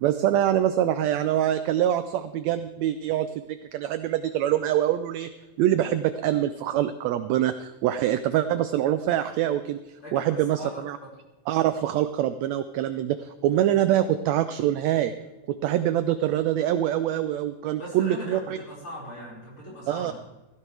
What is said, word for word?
بس انا يعني مثلا ح- يعني هو كان ليا واحد صاحبي جنبي يقعد في الدكه كان يحب ماده العلوم قوي، اقول له ليه؟ يقول لي بحب اتامل في خلق ربنا وحي... انت فاهم، بس العلوم فيها احياء وكده، ايوه واحب بس مثلا اعرف برضه. اعرف في خلق ربنا والكلام من ده. امال انا بقى كنت عكسه نهائي، كنت احب ماده الرياضه دي قوي قوي قوي قوي، وكان بس كل الرياضه كانت طموحي. بتبقى صعبه يعني، كانت بتبقى اه، صعبه.